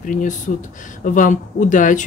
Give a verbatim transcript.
принесут вам удачу.